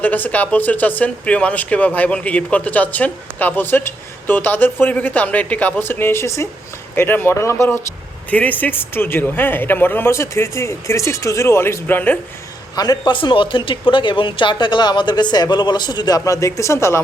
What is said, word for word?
তাদের কাছে কাপল সেট চাচ্ছেন, প্রিয় মানুষকে বা ভাই বোনকে গিফট করতে চাচ্ছেন কাপল সেট, তো তাদের পরিপ্রেক্ষিতে আমরা একটি কাপল সেট নিয়ে এসেছি। এটার মডেল নাম্বার হচ্ছে থ্রি সিক্স টু জিরো। হ্যাঁ, এটা মডেল নাম্বার হচ্ছে three three six two zero olives ব্র্যান্ডের, হান্ড্রেড পার্সেন্ট অথেন্টিক প্রোডাক্ট এবং চারটা কালার আমাদের কাছে অ্যাভেলেবল আছে। যদি আপনারা দেখতে চান তাহলে